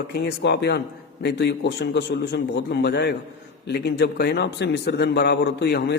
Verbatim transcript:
रखेंगे इसको आप यहाँ, नहीं तो ये क्वेश्चन का सोल्यूशन बहुत लंबा जाएगा। लेकिन जब कहे ना आपसे मिश्र धन बराबर हो तो ये हमें